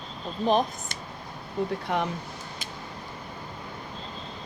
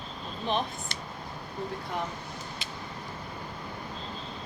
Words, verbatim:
of moths will become